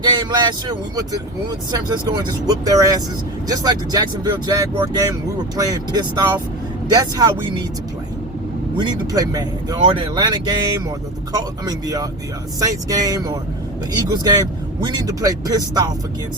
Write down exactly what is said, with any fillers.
game last year. We went to we went to San Francisco and just whipped their asses, just like the Jacksonville Jaguar game when we were playing pissed off. That's how we need to play. We need to play mad. Or the Atlanta game, or the, the I mean the uh, the uh, Saints game, or the Eagles game. We need to play pissed off against